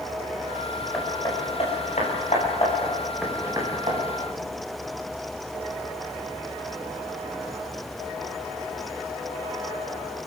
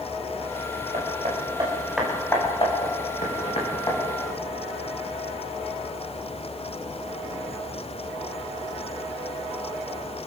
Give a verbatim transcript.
(no speech)